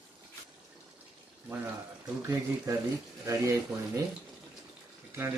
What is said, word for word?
మన two KG curry ready అయిపోయింది. ఇట్లాంటి